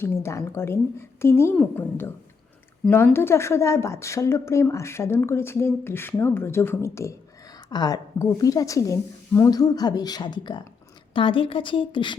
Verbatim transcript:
তিনি দান করেন, তিনিই মুকুন্দ। নন্দ যশোদার বাৎসল্য প্রেম আস্বাদন করেছিলেন কৃষ্ণ ব্রজভূমিতে, আর গোপীরা ছিলেন মধুর ভাবের সাধিকা। তাঁদের কাছে কৃষ্ণ